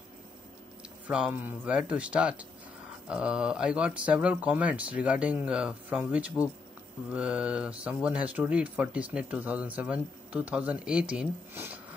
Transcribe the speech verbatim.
from where to start. uh, I got several comments regarding uh, from which book uh, someone has to read for TISNET two thousand seven two thousand eighteen.